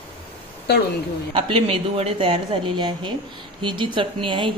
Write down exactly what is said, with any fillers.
तळून घेऊया। आपले मेदू वडे तयार झालेले आहे। ही जी चटणी आहे